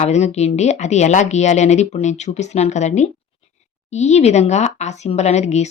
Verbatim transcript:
ఆ విధంగా గీయండి. అది ఎలా గీయాలి అనేది ఇప్పుడు నేను చూపిస్తున్నాను కదండి. ఈ విధంగా ఆ సింబల్ అనేది గీసు